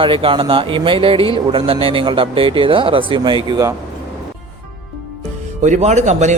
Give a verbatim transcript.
താഴെ കാണുന്ന email I ഡിയിൽ ഉടൻ തന്നെ നിങ്ങളുടെ അപ്ഡേറ്റ് ചെയ്ത് റെസ്യൂം അയയ്ക്കുക. ഒരുപാട് കമ്പനികൾ